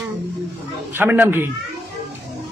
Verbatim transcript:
স্বামীর নাম কি?